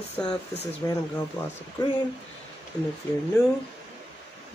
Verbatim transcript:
What's up? This is Random Girl Blossom Green, and if you're new,